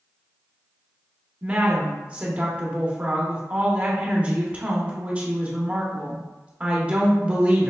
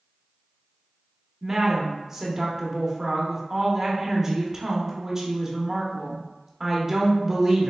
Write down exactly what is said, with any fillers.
"Madam," said Doctor Bullfrog, with all that energy of tone for which he was remarkable, "I don't believe it."